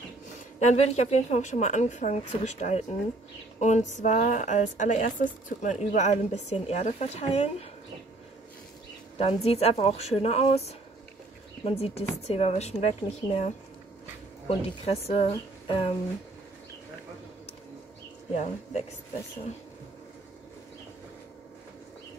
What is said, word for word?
Dann würde ich auf jeden Fall auch schon mal anfangen zu gestalten. Und zwar als allererstes tut man überall ein bisschen Erde verteilen. Dann sieht es einfach auch schöner aus. Man sieht das Zeberwischen weg nicht mehr. Und die Kresse ähm, ja, wächst besser.